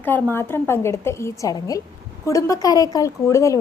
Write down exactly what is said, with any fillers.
ക്കാർ മാത്രം പങ്കെടുത്ത ഈ ചടങ്ങിൽ കുടുംബക്കാരെക്കാൾ കൂടുതൽ